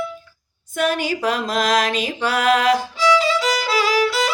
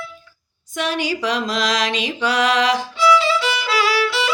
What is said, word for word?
సని ప మ ని ప